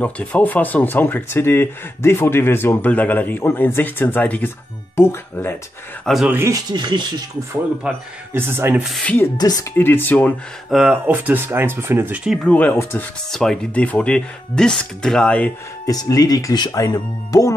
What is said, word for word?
Noch T V-Fassung, Soundtrack-C D, D V D-Version, Bildergalerie und ein sechzehnseitiges Booklet. Also richtig, richtig gut vollgepackt. Es ist eine vier Disc Edition. Äh, auf Disc eins befindet sich die Blu-ray, auf Disc zwei die D V D. Disc drei ist lediglich eine Bonus.